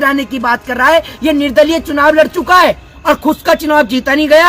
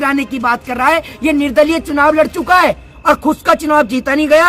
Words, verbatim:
की बात कर रहा है। ये निर्दलीय चुनाव लड़ चुका है और खुद का चुनाव जीता नहीं गया।